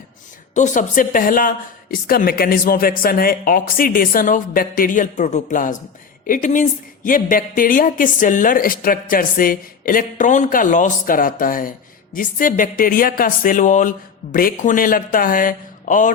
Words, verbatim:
तो सबसे पहला इसका मैकेनिज्म ऑफ एक्शन है oxidation of bacterial protoplasm. It means ये बैक्टीरिया के सेलुलर स्ट्रक्चर से इलेक्ट्रॉन का लॉस कराता है, जिससे बैक्टीरिया का सेल वॉल ब्रेक होने लगता है और